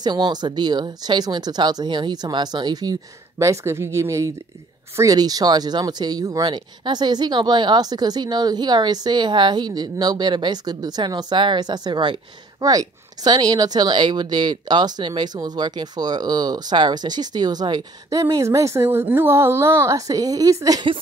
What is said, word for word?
wants a deal. Chase went to talk to him. He talking about something. If you, basically, if you give me free of these charges, I'm going to tell you who run it. And I said, is he going to blame Austin? Because he know, he already said how he know better, basically, to turn on Cyrus. I said, right, right. Sonny ended up telling Ava that Austin and Mason was working for uh Cyrus. And she still was like, that means Mason was, knew all along. I said, he said,